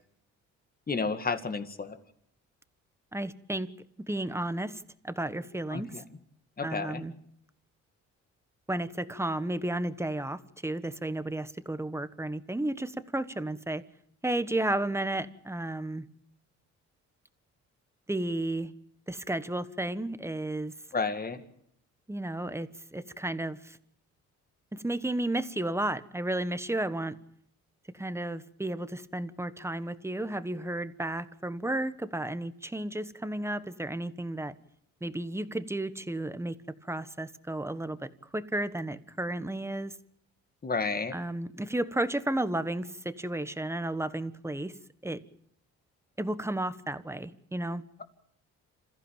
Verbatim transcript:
you know, have something slip? I think being honest about your feelings, Okay. Okay. um, when it's a calm, maybe on a day off too. This way, nobody has to go to work or anything. You just approach them and say, "Hey, do you have a minute?" Um, the the schedule thing is, Right. you know, it's it's kind of it's making me miss you a lot. I really miss you. I want to kind of be able to spend more time with you. Have you heard back from work about any changes coming up? Is there anything that maybe you could do to make the process go a little bit quicker than it currently is? Right. Um, if you approach it from a loving situation and a loving place, it it will come off that way, you know?